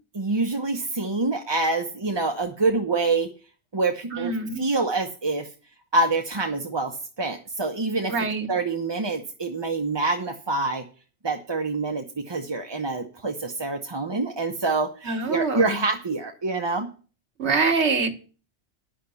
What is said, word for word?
usually seen as, you know, a good way where people Mhm. feel as if, uh, their time is well spent. So even if it's Right. thirty minutes, it may magnify that thirty minutes because you're in a place of serotonin, and so you're you're Oh. happier, you know? Right.